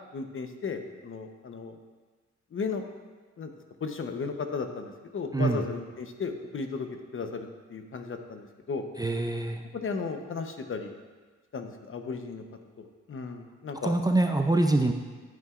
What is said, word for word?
運転して、その、あの、上の、なんですか、ポジションが上の方だったんですけど、わざわざうん。運転して送り届けてくださるっていう感じだったんですけど、へえ。そこであの、話してたりしたんですけど、アボリジニの方と。うん、なんかなかなかね、アボリジニ